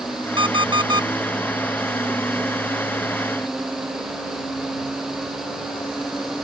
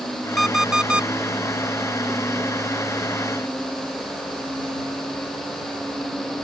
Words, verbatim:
(no speech)